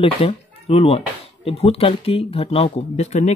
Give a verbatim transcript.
लिखते हैं rule one, भूतकाल की घटनाओं को व्यक्त करने